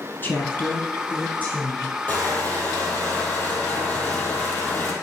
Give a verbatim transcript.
Chapter eighteen.